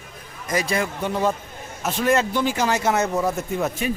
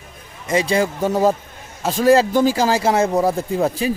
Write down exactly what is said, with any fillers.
এই যাই হোক, ধন্যবাদ। আসলে একদমই কানায় কানায় ভরা দেখতে পাচ্ছেন।